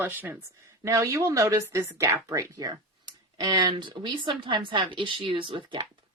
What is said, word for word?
embellishments. Now you will notice this gap right here, and we sometimes have issues with gap.